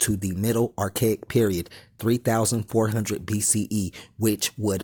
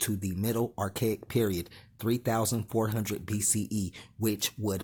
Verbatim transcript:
to the Middle Archaic period, three thousand four hundred B C E, which would